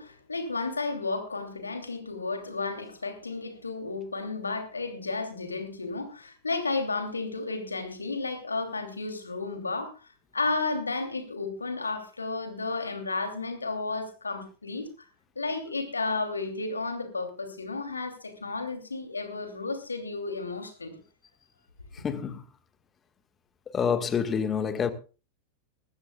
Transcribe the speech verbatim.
Like once I walked confidently towards one, expecting it to open, but it just didn't, you know. Like I bumped into it gently, like a confused Roomba. Uh, then it opened after the embarrassment was complete. Like it uh, waited on the purpose, you know. Has technology ever roasted you emotionally? Uh, absolutely, you know, like I've